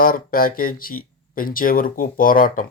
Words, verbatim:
Are package పెంచే వరకు పోరాటం.